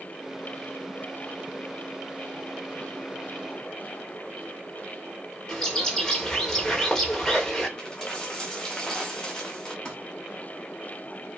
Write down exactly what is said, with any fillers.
(no speech)